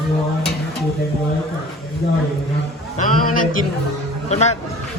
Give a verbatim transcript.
ร้อยนะครับคือเต็มร้อยแล้วก็ย่อยนะครับมานั่งกินคนมา